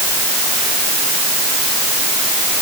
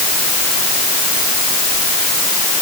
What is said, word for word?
(no speech)